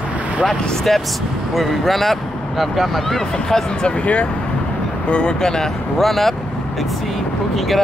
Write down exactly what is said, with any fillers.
rocky steps where we run up. And I've got my beautiful cousins over here where we're gonna run up and see who can get up